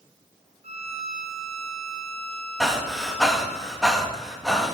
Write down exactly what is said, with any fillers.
(no speech)